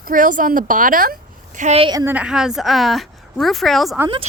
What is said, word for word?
grills on the bottom, okay, and then it has uh, roof rails on the